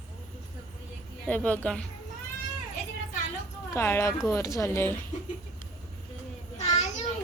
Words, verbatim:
हे बघा काळा गोर झाले.